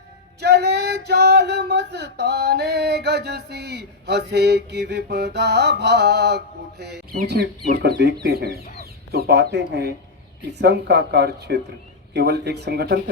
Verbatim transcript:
चले चाल मस्ताने गजसी, हंसे की विपदा भाग उठे। पीछे मुड़कर देखते हैं तो पाते हैं कि संघ का कार्य क्षेत्र केवल एक संगठन